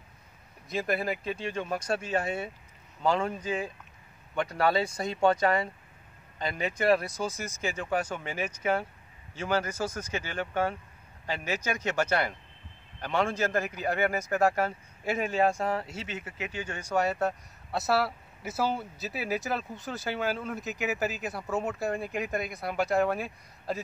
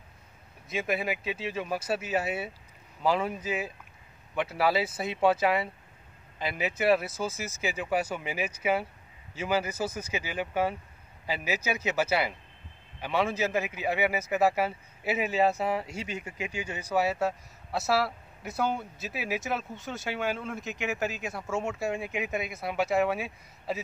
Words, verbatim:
जीअं त हिन केटीअ जो मक़सदु ई आहे माण्हुनि जे वटि नॉलेज सही पहुचाइणु ऐं नेचुरल रिसोर्सिस खे जेको आहे सो मैनेज करणु, ह्यूमन रिसोर्सिस खे डेवलप करणु ऐं नेचर खे बचाइणु ऐं माण्हुनि जे अंदरि हिकिड़ी अवेयरनेस पैदा करणु। अहिड़े लिहाज़ सां हीअ बि हिकु केटीअ जो हिसो आहे त असां ॾिसूं जिते नेचुरल ख़ूबसूरत शयूं आहिनि उन्हनि खे कहिड़े तरीक़े सां प्रोमोट कयो वञे, कहिड़े तरीक़े सां बचायो वञे। अॼु